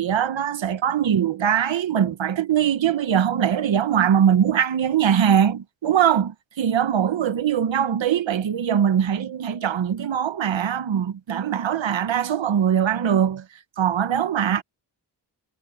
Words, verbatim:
nó sẽ có nhiều cái mình phải thích nghi chứ. Bây giờ không lẽ đi dã ngoại mà mình muốn ăn như ở nhà hàng, đúng không? Thì mỗi người phải nhường nhau một tí. Vậy thì bây giờ mình hãy hãy chọn những cái món mà đảm bảo là đa số mọi người đều ăn được. Còn nếu mà